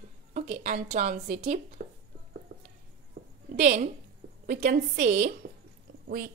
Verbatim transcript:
okay, and transitive. Then we can say we